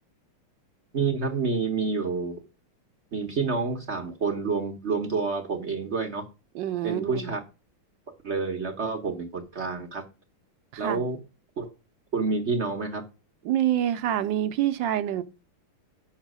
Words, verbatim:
มีครับมีมีอยู่มีพี่น้องสามคนรวมรวมตัวผมเองด้วยเนาะอืเป็นผู้ชายมหมดเลยแล้วก็ผมเป็นคนกลางครับแล้วค่ะคุณคุณมีพี่น้องไหมครับมีค่ะมีพี่ชายหนึ่ง